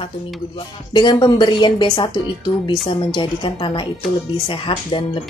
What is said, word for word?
satu minggu dua kali. Dengan pemberian B satu itu bisa menjadikan tanah itu lebih sehat dan lebih